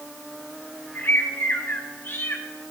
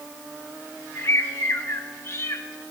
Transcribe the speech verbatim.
(no speech)